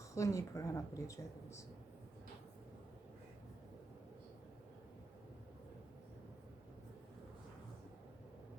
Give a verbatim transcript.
큰 잎을 하나 그려줘야 되겠어요.